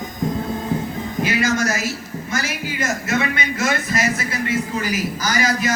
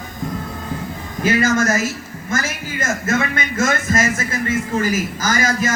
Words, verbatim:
ഏഴാമതായി Malayinkeezhu government girls higher secondary സ്കൂളിലെ ആരാധ്യ